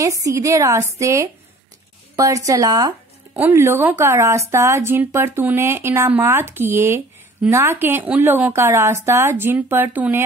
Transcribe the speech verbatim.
सीधे रास्ते पर चला, उन लोगों का रास्ता जिन पर तूने इनामात किए, ना कि उन लोगों का रास्ता जिन पर तूने